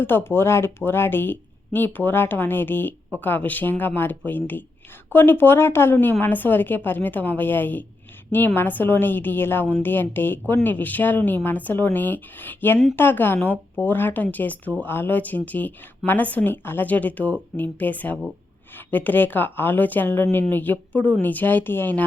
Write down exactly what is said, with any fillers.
తో పోరాడి పోరాడి నీ పోరాటం అనేది ఒక విషయంగా మారిపోయింది. కొన్ని పోరాటాలు నీ మనసు వరకే పరిమితం అయ్యాయి. నీ మనసులోనే ఇది ఎలా ఉంది అంటే కొన్ని విషయాలు నీ మనసులోనే ఎంతగానో పోరాటం చేస్తూ ఆలోచించి మనసుని అలజడితో నింపేశావు. వ్యతిరేక ఆలోచనలు నిన్ను ఎప్పుడూ నిజాయితీ అయిన